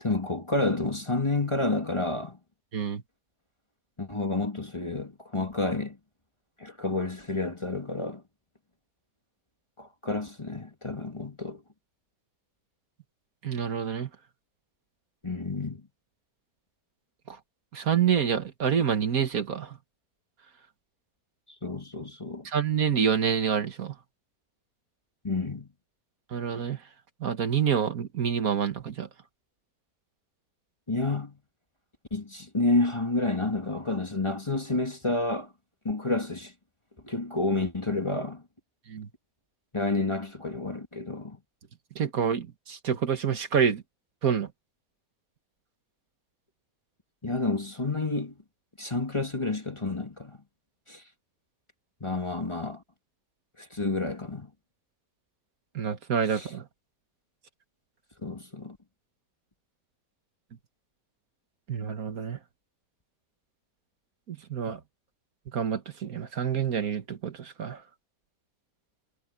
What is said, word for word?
多分こっからだともうさんねんからだから、うん。の方がもっとそういう細かい深掘りするやつあるから、こっからっすね。多分もっと。なるほどね。うん。さんねんじゃ、あれ今にねん生か。そうそうそさんねんでよねんがあるでしょ。う。うん。なるほどね。あとにねんはミニマムあんのか、じゃあ。いや、いちねんはんぐらいなんだかわかんない。その夏のセメスターもクラスし結構多めに取れば、うん。来年の秋とかに終わるけど、結構、じゃあ今年もしっかりとんの。いや、でもそんなにさんクラスぐらいしか取んないから。まあまあまあ、普通ぐらいかな。夏の間から。そうそう。なるほどね。それは頑張ったしね。今三軒茶にいるってことですか。